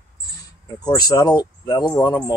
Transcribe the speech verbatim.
And of course, that'll that'll run a